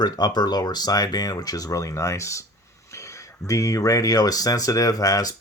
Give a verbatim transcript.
upper lower sideband, which is really nice. The radio is sensitive, has